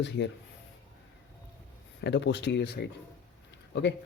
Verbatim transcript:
is here at the posterior side. Okay,